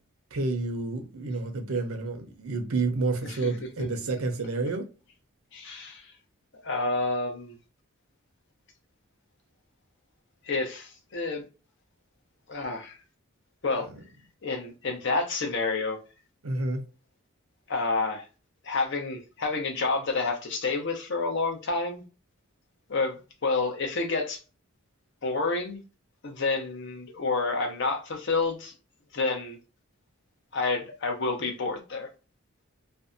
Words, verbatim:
pay you, you know, the bare minimum, you'd be more fulfilled in the second scenario? Um, if, uh, uh, well, in in that scenario, mm-hmm. uh, having having a job that I have to stay with for a long time, uh, well, if it gets boring, then, or I'm not fulfilled, then I I will be bored there.